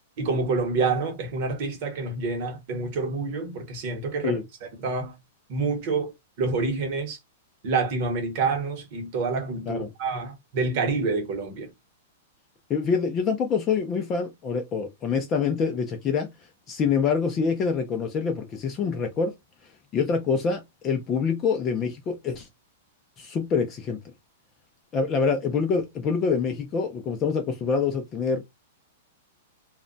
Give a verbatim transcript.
Y como colombiano, es un artista que nos llena de mucho orgullo porque siento que Mm, representa mucho los orígenes latinoamericanos y toda la cultura claro. del Caribe de Colombia. Eh, Fíjate, yo tampoco soy muy fan, ore- o- honestamente, de Shakira. Sin embargo, sí hay que de reconocerle porque sí es un récord. Y otra cosa, el público de México es súper exigente. La, la verdad, el público, el público de México, como estamos acostumbrados a tener